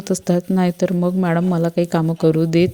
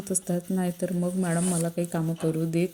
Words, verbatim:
असतात, नाहीतर मग मॅडम मला काही कामं करू देत